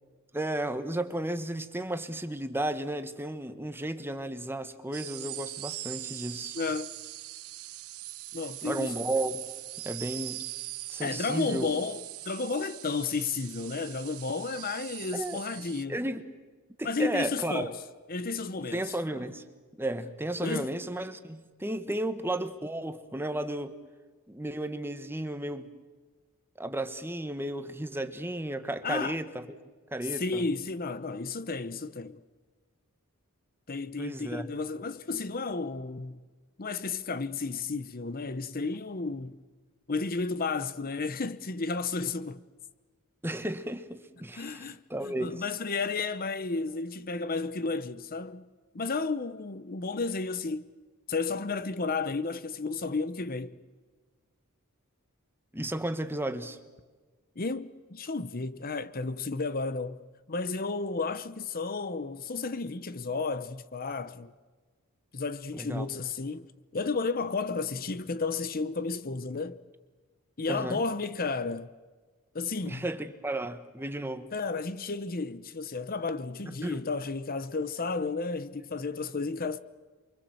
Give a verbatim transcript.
É, os japoneses, eles têm uma sensibilidade, né? Eles têm um, um jeito de analisar as coisas, eu gosto bastante disso. É, não, tem Dragon isso. Ball é bem É, Dragon sensível. Ball. Dragon Ball não é tão sensível, né? Dragon Ball é mais porradinha. Eu digo, Mas tem- ele tem é, seus claro, pontos. Ele tem seus tem a sua momentos. violência. É, tem a sua Eles. violência, mas assim, tem, tem o lado fofo, né? O lado meio animezinho, meio abracinho, meio risadinha, ca- Ah! careta, careta. Sim, sim, não, não, isso tem, isso tem. Tem, tem, Pois tem, é. tem bastante- mas, tipo assim, não é o. Não é especificamente sensível, né? Eles têm um, um entendimento básico, né? De de relações humanas. Mas Talvez. Friere é mais. Ele te pega mais no que não é dito, sabe? Mas é um, um- um bom desenho, assim. Saiu só a primeira temporada ainda, acho que a segunda só vem ano que vem. E são quantos episódios? E eu. Deixa eu ver. Ah, pera, não consigo ver agora, não. Mas eu acho que são. São cerca de vinte episódios, vinte e quatro. Episódio de vinte Legal. minutos, assim. Eu demorei uma cota pra assistir, porque eu tava assistindo com a minha esposa, né? E ela Aham. dorme, cara. Assim. Tem que parar, ver de novo. Cara, a gente chega de, tipo assim, eu trabalho durante o dia e tal, chega em casa cansado, né? A gente tem que fazer outras coisas em casa.